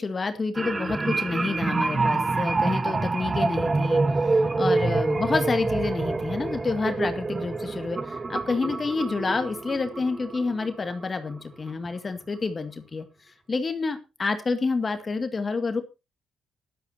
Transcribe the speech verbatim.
शुरुआत हुई थी तो बहुत कुछ नहीं था हमारे पास, अ, कहें तो तकनीकें नहीं थी और अ, बहुत सारी चीज़ें नहीं थी, है ना? तो त्योहार प्राकृतिक रूप से शुरू हुए। अब कहीं न कहीं ये जुड़ाव इसलिए रखते हैं क्योंकि ये हमारी परंपरा बन चुके हैं, हमारी संस्कृति बन चुकी है। लेकिन अ, आजकल की हम बात करें तो त्योहारों का रुख